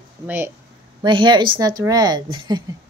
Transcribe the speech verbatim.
My, my hair is not red.